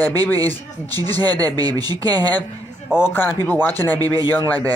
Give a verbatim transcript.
That baby is, she just had that baby. She can't have all kind of people watching that baby young like that.